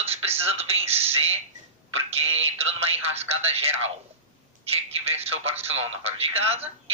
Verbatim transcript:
todos precisando vencer, porque entrou numa enrascada geral. Tinha que vencer o Barcelona fora de casa